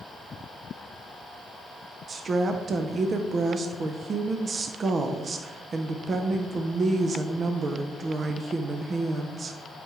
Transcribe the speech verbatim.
Strapped on either breast were human skulls, and depending from these a number of dried human hands.